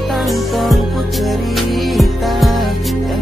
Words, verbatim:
tentang ku cerita.